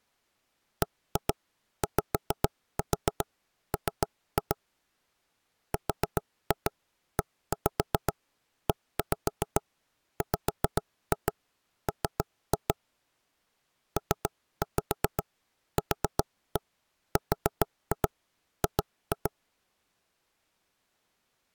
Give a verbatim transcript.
(no speech)